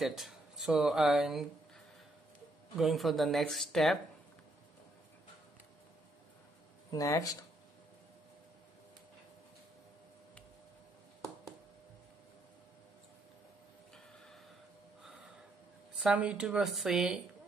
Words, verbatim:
it. So I'm going for the next step. Next. Some YouTubers say